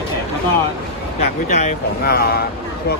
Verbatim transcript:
แล้วก็จากวิจัยของพวก